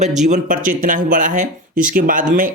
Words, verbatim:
आपका जीवन परिचय इतना ही बड़ा है। इसके बाद में